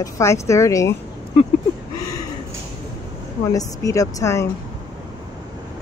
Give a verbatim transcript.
At five thirty. I want to speed up time.